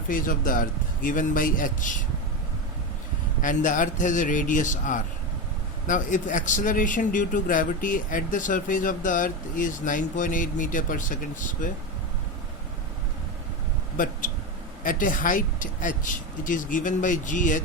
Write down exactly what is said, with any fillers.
surface of the earth given by h, and the earth has a radius r. Now if acceleration due to gravity at the surface of the earth is nine point eight meter per second square, but at a height h, it is given by gh,